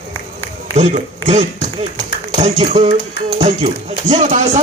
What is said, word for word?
Very good, great, thank you, thank you. ये बताया sir